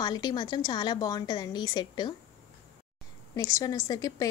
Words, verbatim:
Quality మాత్రం చాలా బాగుంటుందండి ఈ సెట్. నెక్స్ట్ వన్ వచ్చేసరికి